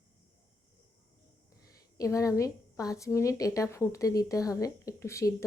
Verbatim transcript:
এবার আমি পাঁচ মিনিট এটা ফুটতে দিতে হবে, একটু সিদ্ধ